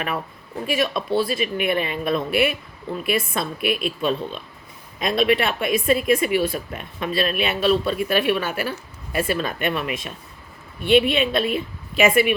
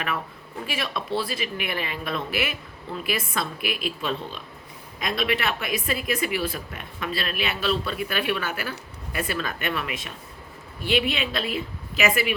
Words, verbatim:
बनाओ, उनके जो अपोजिट नियर एंगल होंगे उनके सम के इक्वल होगा। एंगल बेटा आपका इस तरीके से भी हो सकता है, हम जनरली एंगल ऊपर की तरफ ही बनाते हैं ना, ऐसे बनाते हैं हम हमेशा, ये भी एंगल ही है, कैसे भी